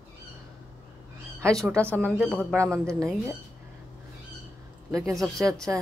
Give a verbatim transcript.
है छोटा सा मंदिर, बहुत बड़ा मंदिर नहीं है, लेकिन सबसे अच्छा है